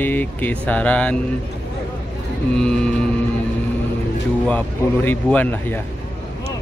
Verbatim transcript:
kisaran hmm, dua puluh ribuan lah ya.